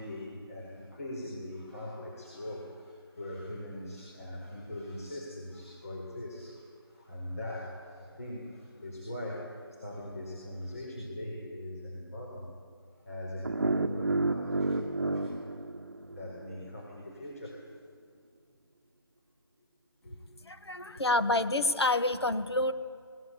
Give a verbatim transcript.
increasingly complex world where humans and including systems coexist. And that, I think, is why starting this conversation today is important, as in that may come in the future. Yeah, by this I will conclude